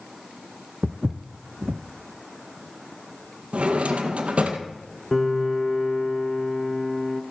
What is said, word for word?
(no speech)